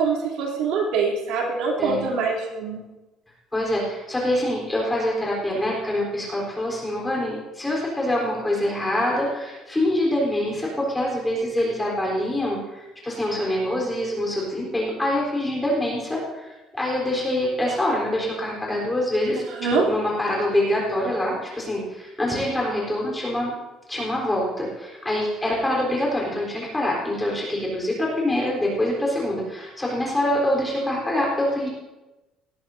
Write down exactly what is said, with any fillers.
como se fosse uma vez, sabe, não conta É. mais de uma. Pois é. Só que assim, eu fazia terapia na época, meu psicólogo falou assim: "Lohane, se você fizer alguma coisa errada, finge demência, porque às vezes eles avaliam, tipo assim, o seu nervosismo, o seu desempenho". Aí eu fingi demência, aí eu deixei essa hora, eu deixei o carro parar duas vezes, tipo, Aham. numa parada obrigatória lá, tipo assim, antes de entrar no retorno tinha uma tinha uma volta. Aí era parada obrigatória, então eu tinha que parar. Então eu tinha que reduzir pra primeira, depois ir pra segunda. Só que nessa hora eu deixei o carro parar, eu fui